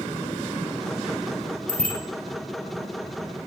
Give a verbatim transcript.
(no speech)